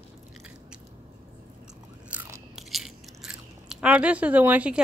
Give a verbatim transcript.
Oh, this is the one she kept